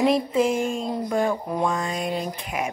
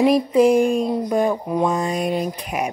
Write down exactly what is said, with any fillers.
anything but wine and cabbage.